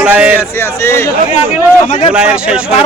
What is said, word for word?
জুলাইয়ের সেই